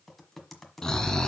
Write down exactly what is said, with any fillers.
(no speech)